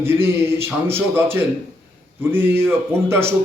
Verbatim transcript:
যিনি সাংসদ আছেন উনি কোনটা